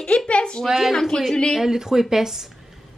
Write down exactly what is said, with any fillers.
Épaisse, je ouais, te dis, l'intitulé. Elle est trop épaisse.